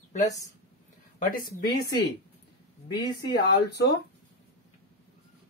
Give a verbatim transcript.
plus what is B C? B C also